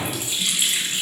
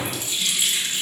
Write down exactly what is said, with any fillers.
(no speech)